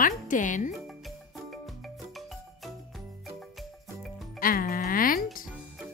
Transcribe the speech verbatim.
ten and